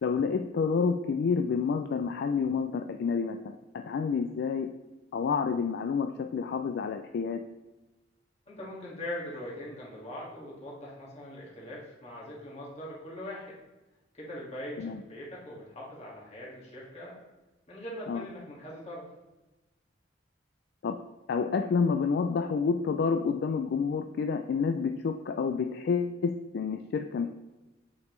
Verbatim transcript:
لو لقيت تضارب كبير بين مصدر محلي ومصدر أجنبي مثلا، أتعامل إزاي أو أعرض المعلومة بشكل يحافظ على الحياد؟ انت ممكن تعرض الروايتين جنب بعض وتوضح مثلا الاختلاف مع ذكر مصدر كل واحد. كده بتبين تمام. شفافيتك وبتحافظ على حياة الشركة من غير ما تبان اه. انك منحاز لطرف. طب أوقات لما بنوضح وجود تضارب قدام الجمهور كده، الناس بتشك أو بتحس إن الشركة